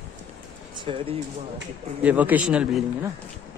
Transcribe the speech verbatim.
ये vocational building है ना।